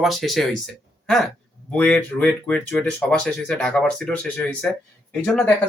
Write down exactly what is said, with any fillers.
সভা শেষে হয়েছে, হ্যাঁ বুয়েট রুয়েট কুয়েট চুয়েটের সভা শেষ হয়েছে, ঢাকা ভার্সিটিও শেষে হয়েছে। এই জন্য দেখা